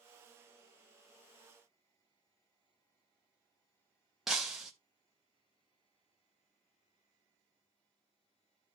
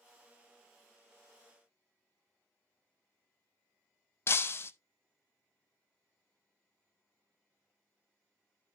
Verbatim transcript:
(no speech)